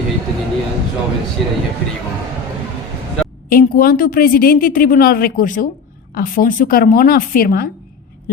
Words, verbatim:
Enquanto o presidente do Tribunal de Recurso, Afonso Carmona, afirma